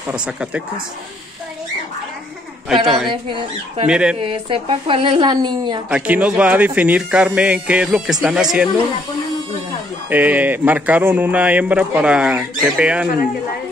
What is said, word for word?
para Zacatecas. Ahí para, definir, para Miren, que sepa cuál es la niña. Aquí nos va a definir Carmen qué es lo que están haciendo. Eh, marcaron una hembra para que vean